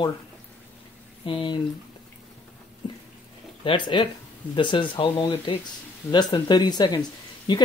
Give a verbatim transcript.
and that's it. This is how long it takes, less than thirty seconds. You can